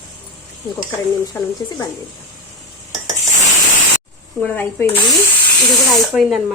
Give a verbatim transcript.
ఇంకొక రెండు నిమిషాలు ఉంచేసి బంద్ చేద్దాం. కూడా అయిపోయింది, ఇది కూడా అయిపోయింది అన్నమాట.